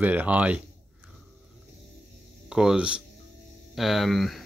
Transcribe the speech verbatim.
very high, because um,